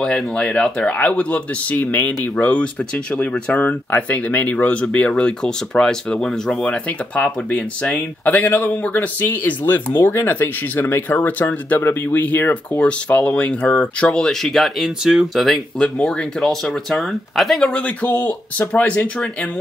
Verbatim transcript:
Go ahead and lay it out there. I would love to see Mandy Rose potentially return. I think that Mandy Rose would be a really cool surprise for the Women's Rumble, and I think the pop would be insane. I think another one we're going to see is Liv Morgan. I think she's going to make her return to W W E here, of course, following her trouble that she got into. So I think Liv Morgan could also return. I think a really cool surprise entrant and